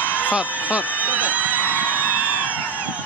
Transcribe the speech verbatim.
خط خط